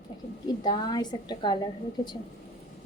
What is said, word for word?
দেখেন কি নাইস একটা কালার, দেখেছেন?